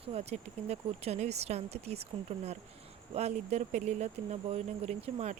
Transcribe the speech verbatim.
ఆ చెట్టు కింద కూర్చొని విశ్రాంతి తీసుకుంటున్నారు. వాళ్ళిద్దరు పెళ్లిలో తిన్న భోజనం గురించి మాట్లాడుతున్నారు.